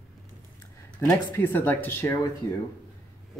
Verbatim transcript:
The next piece I'd like to share with you